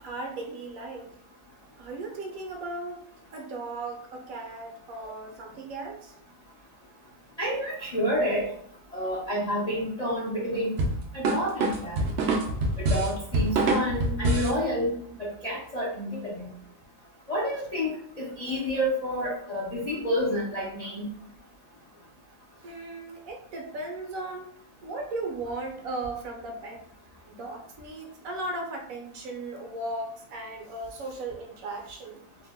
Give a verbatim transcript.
our daily life. Are you thinking about a dog, a cat, or something else? I'm not sure yet. Uh, I have been torn between a dog and a cat. A dog seems fun and loyal, but cats are independent. What do you think is easier for a busy person like me? Hmm, it depends on what you want uh, from the pet. Dogs needs a lot of attention, walks, and uh, social interaction.